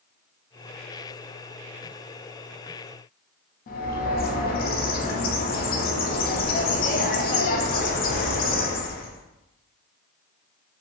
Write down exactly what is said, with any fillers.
(no speech)